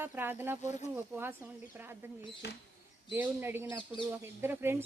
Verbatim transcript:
ప్రార్థనాపూర్వకంగా ఉపవాసం ఉండి ప్రార్థన చేసి దేవుణ్ణి అడిగినప్పుడు ఒక ఇద్దరు ఫ్రెండ్స్